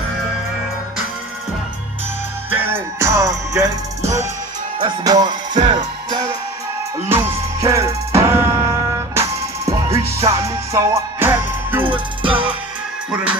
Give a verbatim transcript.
That ain't Kanye, Luke. That's the Montana. A loose cannon. He shot me, so I had to do it. Put him in.